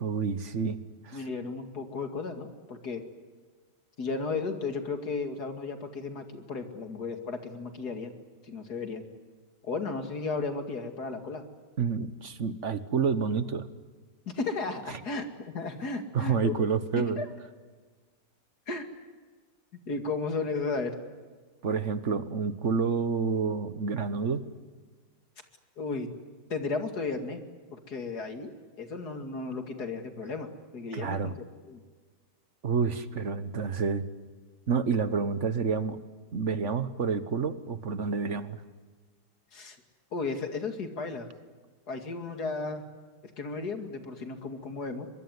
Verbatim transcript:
Uy, sí. Me dieron un poco de cosas, ¿no? Porque si ya no eso, entonces yo creo que, o sea, uno ya para qué se maquilla, por ejemplo, las mujeres para qué se maquillarían si no se verían. O bueno, no sé si habría maquillaje para la cola. Mm, ch- hay culos bonitos, como hay culos feos. ¿Y cómo son esos? A ver. Por ejemplo, un culo granudo. Uy, tendríamos todavía acné, porque ahí eso no, no lo quitaría ese problema. Seguiríamos con Claro. Uy, pero entonces, no, y la pregunta sería, ¿veríamos por el culo o por dónde veríamos? Uy, eso, eso sí, paila. Ahí sí uno ya, es que no veríamos, de por sí no como, como vemos.